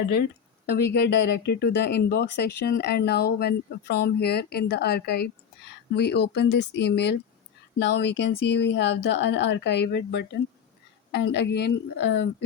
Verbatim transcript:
added, we get directed to the inbox section, and now when from here in the archive we open this email, now we can see we have the unarchived button, and again uh,